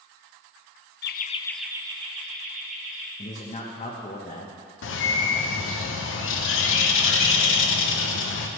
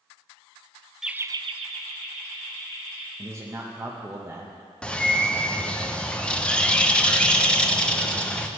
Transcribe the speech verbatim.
And is it not possible that